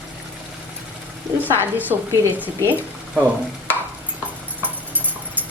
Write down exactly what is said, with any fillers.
साधी सोपी रेसिपी आहे. हो